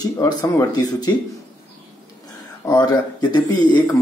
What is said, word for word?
और समवर्ती सूची। और यद्यपि एक